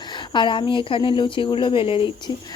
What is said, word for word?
আর আমি এখানে লুচিগুলো বেলে দিচ্ছি।